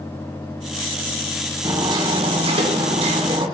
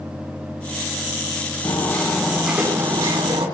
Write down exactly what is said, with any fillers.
(no speech)